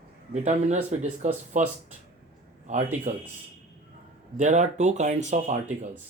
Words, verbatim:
Beta minerals we discuss first. Articles. There are two kinds of articles.